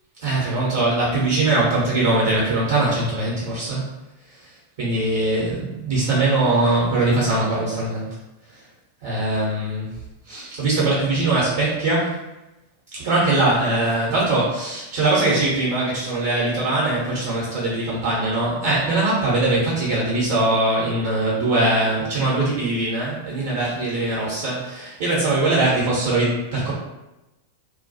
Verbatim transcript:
Eh, fai conto, la più vicina è a ottanta chilometri, la più lontana a centoventi forse. Quindi dista meno quella di Fasano paradossalmente. Ehm, Ho visto quella più vicino a Specchia, però anche là, eh, tra l'altro c'è la cosa che dicevi prima, che ci sono le litorane e poi ci sono le strade di campagna, no? Eh, nella mappa vedevo infatti che era diviso in due, c'erano due tipi di linee, le linee verdi e le linee rosse. Io pensavo che quelle verdi fossero i percorsi